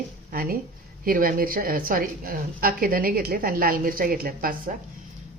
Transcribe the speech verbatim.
आणि हिरव्या मिरच्या सॉरी अख्खे धने घेतलेत आणि लाल मिरच्या घेतल्यात पाच सहा